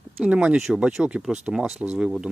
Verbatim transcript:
Ну, нема нічого, бачок і просто масло з виводом.